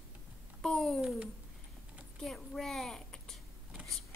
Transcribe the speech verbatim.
Boom. Get wrecked.